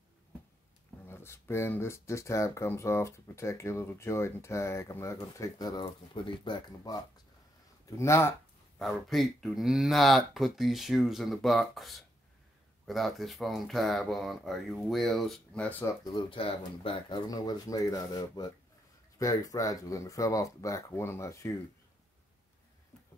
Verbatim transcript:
Another spin. This this tab comes off to protect your little Jordan tag. I'm not going to take that off and put these back in the box. Do not, I repeat, do not put these shoes in the box without this foam tab on, or you will mess up the little tab on the back. I don't know what it's made out of, but it's very fragile, and it fell off the back of one of my shoes.